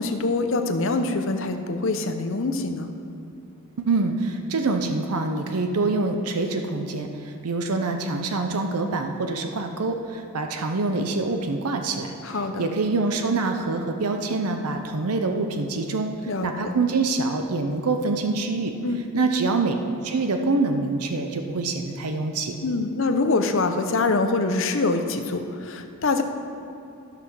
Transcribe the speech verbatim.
西多，要怎么样区分才不会显得拥挤呢？嗯，这种情况你可以多用垂直空间，比如说呢，墙上装隔板或者是挂钩，把常用的一些物品挂起来。好的，也可以用收纳盒和标签呢，把同类的物品集中，哪怕了解。空间小，也能够分清区域。嗯那只要每个区域的功能明确，就不会显得太拥挤。嗯，那如果说啊和家人或者是室友一起住，大家